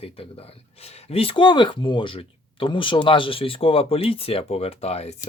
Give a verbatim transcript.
і так далі. Військових можуть, тому що у нас же ж військова поліція повертається.